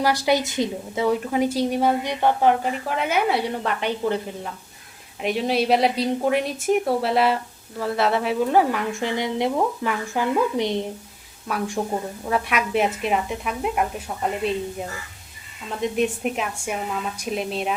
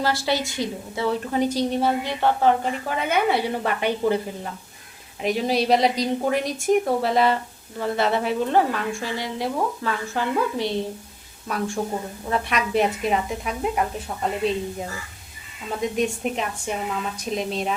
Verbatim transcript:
মাছটাই ছিল, তো ওইটুখানি চিংড়ি মাছ দিয়ে তো আর তরকারি করা যায় না, ওই জন্য বাটাই করে ফেললাম। আর এই জন্য এই বেলা ডিম করে নিচ্ছি। তো বেলা তোমাদের দাদাভাই বললো মাংস এনে নেবো, মাংস আনবো, তুমি মাংস করো। ওরা থাকবে, আজকে রাতে থাকবে, কালকে সকালে বেরিয়ে যাবে। আমাদের দেশ থেকে আসছে আমার মামার ছেলে মেয়েরা।